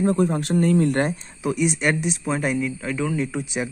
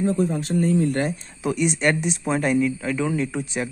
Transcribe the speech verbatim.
में कोई फंक्शन नहीं मिल रहा है, तो इस at this point I need I don't need to check